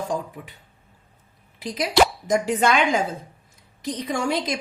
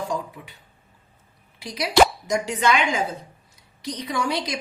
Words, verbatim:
of output, ठीक है, the desired level कि इकोनॉमी के